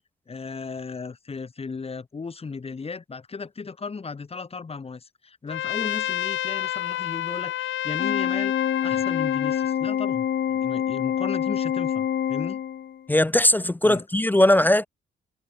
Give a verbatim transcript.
آه، في في الكؤوس والميداليات. بعد كده ابتدي اقارنه بعد ثلاث اربع مواسم. لما في اول موسم ليه تلاقي مثلا واحد يقول يقول لك يمين يامال احسن من فينيسيوس، لا طبعا، يعني المقارنه دي مش هتنفع. فاهمني؟ هي بتحصل في الكوره كتير وانا معاك.